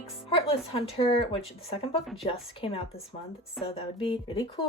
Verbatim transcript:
Heartless Hunter, which the second book just came out this month, so that would be really cool.